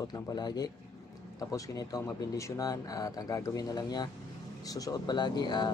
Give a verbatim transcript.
lang palagi. Tapos ganito ang mabendisyonan at ang gagawin na lang niya, susuot palagi at